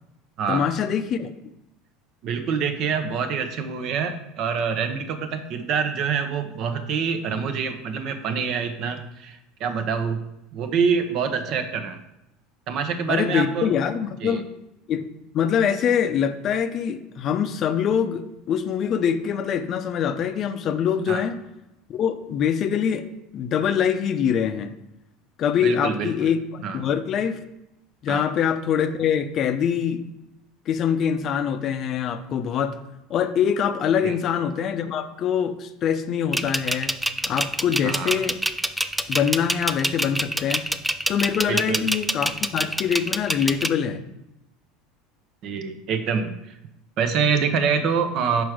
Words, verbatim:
हाँ तमाशा देखिए। बिल्कुल देखिए, बहुत ही अच्छी मूवी है। और रणबीर कपूर का किरदार जो है वो बहुत ही रमूजी, मतलब मैं फनी है इतना, क्या बताऊँ। वो भी बहुत अच्छा एक्टर है। तमाशा के बारे अरे में आपको। बिल्कुल यार, जी। मतलब इत, मतलब ऐसे लगता है कि हम सब लोग उस मूवी को देख के मतलब इतना समझ आता है कि हम सब लोग जो हैं हाँ वो बेसिकली डबल लाइफ ही जी रहे हैं। कभी बिल्कुल आपकी बिल्कुल। एक हाँ वर्क लाइफ जहाँ हाँ पे आप थोड़े से कैदी किस्म के इंसान होते हैं, आपको बहुत, और एक आप अलग जी। इंसान होते हैं जब आपको स्ट्रेस नहीं होता है, आपको जैसे हाँ बनना है आप वैसे बन सकते हैं। तो मेरे को लग रहा है बिल्कुल। कि ये काफी आज की डेट में ना रिलेटेबल है। जी एकदम। वैसे देखा जाए तो